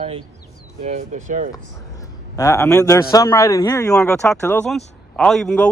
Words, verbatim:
The, the sheriffs. Uh, I mean, there's some right in here. You want to go talk to those ones? I'll even go